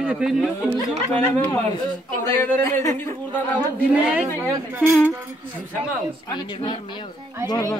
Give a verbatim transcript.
Oraya veremediniz buradan alın. Demek. Hı. Hani vermiyor. Var var.